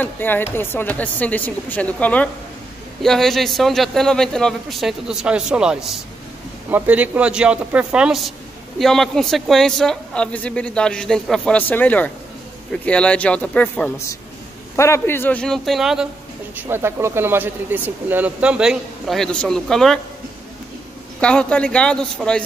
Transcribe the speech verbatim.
tem a retenção de até sessenta e cinco por cento do calor e a rejeição de até noventa e nove por cento dos raios solares. Uma película de alta performance e é uma consequência a visibilidade de dentro para fora ser melhor, porque ela é de alta performance. Para-brisa hoje não tem nada, a gente vai estar colocando uma G trinta e cinco Nano também para redução do calor. O carro está ligado, os faróis